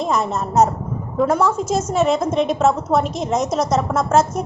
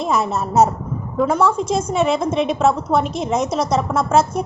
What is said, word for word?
ఆయన అన్నారు. రుణమాఫీ చేసిన రేవంత్ రెడ్డి ప్రభుత్వానికి రైతుల తరపున ప్రత్యేక